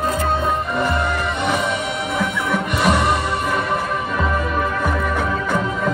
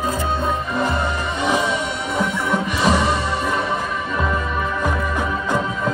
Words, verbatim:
(no speech)